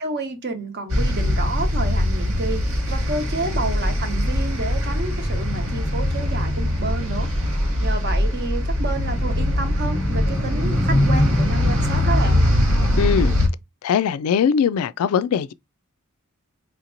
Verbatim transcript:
Cái quy trình còn quy định rõ thời hạn nhiệm kỳ và cơ chế bầu lại thành viên để tránh cái sự mà chi phối kéo dài của một bên nữa. Nhờ vậy thì các bên là thường yên tâm hơn về cái tính khách quan của năm giám sát đó bạn. Ừm, thế là nếu như mà có vấn đề